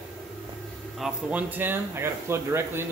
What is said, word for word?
Off the one ten, I got it plugged directly into